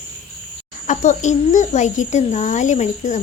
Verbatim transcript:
അപ്പോൾ ഇന്ന് വൈകിട്ട് നാല് മണിക്ക്